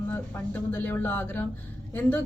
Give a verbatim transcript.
പണ്ട് മുതലേ ഉള്ള ആഗ്രഹം എന്തോ